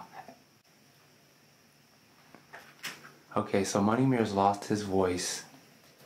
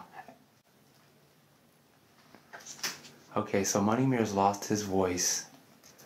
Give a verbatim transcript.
Okay, so Money Mirror's lost his voice.